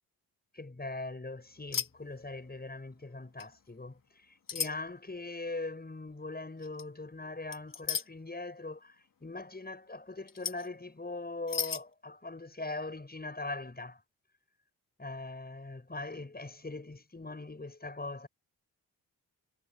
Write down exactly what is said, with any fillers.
Che bello, sì, quello sarebbe veramente fantastico. E anche mm, volendo tornare ancora più indietro, immagina a poter tornare tipo a quando si è originata la vita, eh, qua- e essere testimoni di questa cosa.